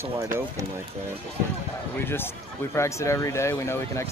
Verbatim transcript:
wide open like that. We just we practice it every day. We know we can execute.